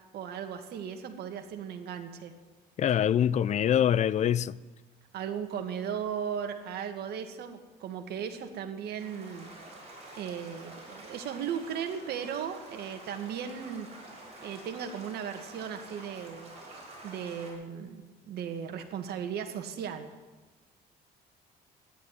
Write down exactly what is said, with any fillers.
o algo así. Eso podría ser un enganche. Claro, algún comedor, algo de eso. Algún comedor, algo de eso, como que ellos también, eh, ellos lucren, pero eh, también eh, tenga como una versión así de, de, de responsabilidad social.